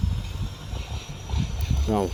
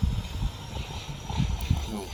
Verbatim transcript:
Não.